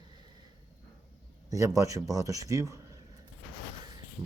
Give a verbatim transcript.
Я бачу багато швів.